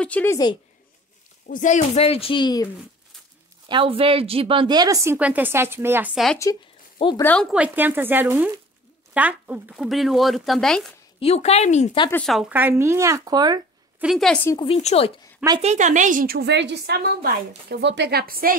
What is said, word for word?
utilizei. Usei o verde, é o verde bandeira cinquenta e sete sessenta e sete, o branco oitenta zero um, tá? O, com brilho ouro também. E o carmim, tá, pessoal? O carmim é a cor trinta e cinco vinte e oito. Mas tem também, gente, o verde samambaia, que eu vou pegar pra vocês.